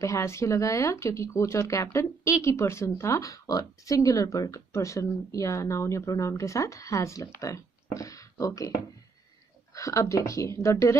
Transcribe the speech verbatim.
पे हैज क्यों लगाया, क्योंकि कोच और कैप्टन एक ही पर्सन था और सिंगुलर पर्सन या नाउन या प्रोनाउन के साथ हैज लगता है। ओके, अब देखिए द